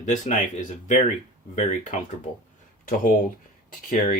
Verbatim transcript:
This knife is very, very comfortable to hold, to carry.